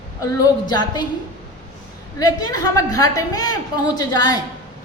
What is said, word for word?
लोग जाते हैं, लेकिन हम घाट में पहुंच जाएं